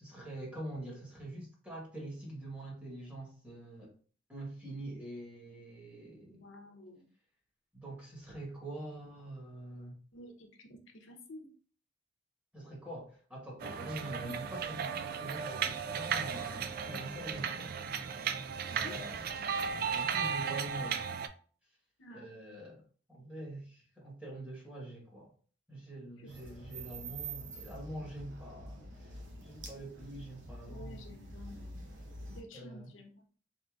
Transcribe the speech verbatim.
Ce serait, comment dire, ce serait juste caractéristique de mon intelligence euh, infinie et Waouh. donc ce serait quoi? euh, Oui, c'est très, très facile. Ce serait quoi? Attends, attends, euh, dis pas que c'est facile parce que là, franchement, euh, si j'essaye, en plus j'ai pas les moyens. Ah, Euh, en vrai, en termes de choix, j'ai quoi? J'ai le- j'ai j'ai l'allemand, mais l'allemand, j'aime pas. J'aime pas le pays, j'aime pas la ouais, langue. j'aime pas. C'est deux, tu, Euh, tu aimes pas.